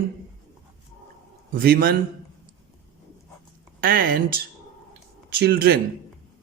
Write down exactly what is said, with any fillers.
women and children.